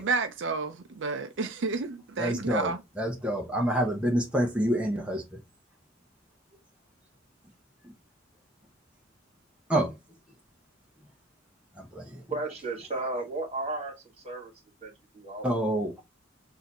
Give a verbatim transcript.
back. So, but that's dope. Y'all. That's dope. I'm gonna have a business plan for you and your husband. Oh, I'm playing. Question, Sean. What are some services that you do? So,